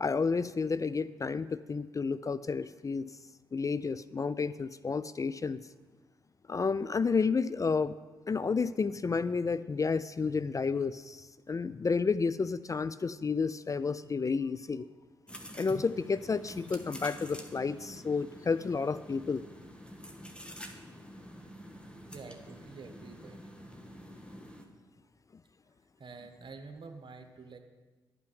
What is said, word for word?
I always feel that I get time to think to look outside at fields, villages, mountains, and small stations. Um, and the railway, uh, and all these things remind me that India is huge and diverse, and the railway gives us a chance to see this diversity very easily. And also, tickets are cheaper compared to the flights, so it helps a lot of people. Yeah, I totally agree there. And I remember my to like